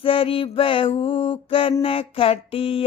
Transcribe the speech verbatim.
सरी बहू कन खटिया।